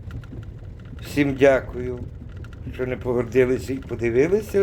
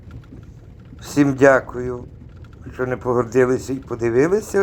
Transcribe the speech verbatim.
Всім дякую, що не погордилися і подивилися.